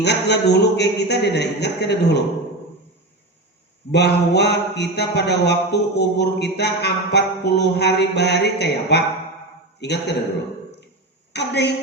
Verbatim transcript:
Ingatlah dulu kayak kita tidak ingat kada dulu bahwa kita pada waktu umur kita empat puluh hari bahari kayak apa? Ingat kada dulu? Kada